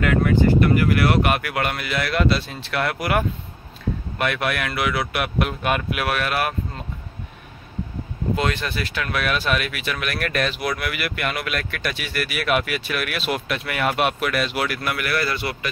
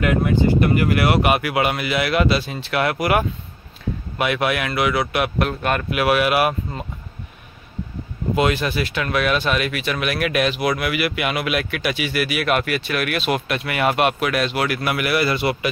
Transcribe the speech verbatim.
Admit system जो मिलेगा काफ़ी बड़ा मिल जाएगा, दस इंच का है पूरा। Wifi, Android auto, Apple CarPlay वगैरह, वॉइस असिस्टेंट वगैरह सारे फीचर मिलेंगे। डैशबोर्ड में भी जो पियानो ब्लैक की टचेस दे दी है, काफ़ी अच्छी लग रही है। सॉफ्ट टच में यहाँ पे आपको डैशबोर्ड इतना मिलेगा, इधर सॉफ्ट टच